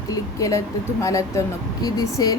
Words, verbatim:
Click केलं तर तुम्हाला तर नक्की दिसेल.